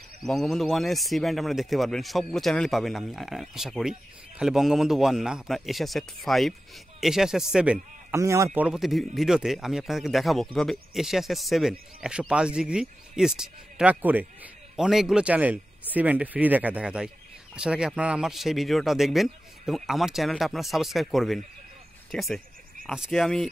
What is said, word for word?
বঙ্গবন্ধু ওয়ানের C band আপনারা দেখতে পারবেন, সবগুলো চ্যানেলই পাবেন আমি আশা করি, খালি বঙ্গবন্ধু ওয়ান না, আপনার Asia set five, Asia set seven. আমি আমার পরবর্তী ভিডিওতে আমি আপনাদেরকে দেখাবো কীভাবে এশিয়া সেট সেভেন একশো পাঁচ ডিগ্রি ইস্ট ট্র্যাক করে অনেকগুলো চ্যানেল সি ব্যান্ডে ফ্রি দেখা দেখা যায়। আশা রাখি আপনারা আমার সেই ভিডিওটা দেখবেন এবং আমার চ্যানেলটা আপনারা সাবস্ক্রাইব করবেন, ঠিক আছে। আজকে আমি